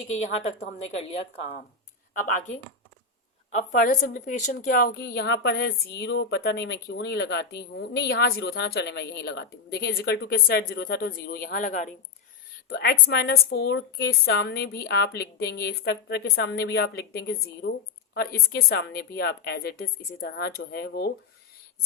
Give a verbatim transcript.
ठीक है, यहाँ तक तो हमने कर लिया काम। अब आगे, अब फर्दर सिंप्लीफिकेशन क्या होगी, यहाँ पर है जीरो, पता नहीं मैं क्यों नहीं लगाती हूँ, नहीं यहाँ जीरो था ना, चले मैं यहीं लगाती हूँ। देखिए इजिकल टू के सेट जीरो था तो जीरो यहाँ लगा रही हूँ। तो x माइनस फोर के सामने भी आप लिख देंगे, इस फैक्टर के सामने भी आप लिख देंगे जीरो, और इसके सामने भी आप एज इट इज इसी तरह जो है वो